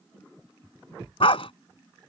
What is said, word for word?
(no speech)